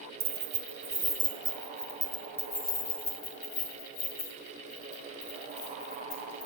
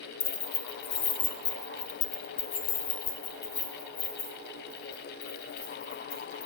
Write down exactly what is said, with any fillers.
(no speech)